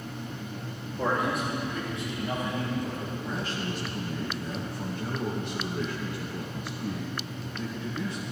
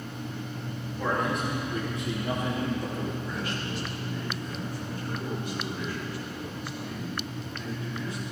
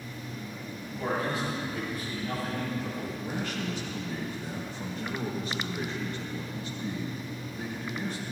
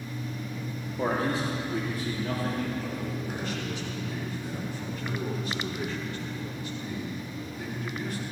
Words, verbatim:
For an instant, we could see nothing but the impressions to me that from general considerations of speed, they could deduce